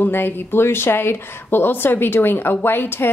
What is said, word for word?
navy blue shade. We'll also be doing a way test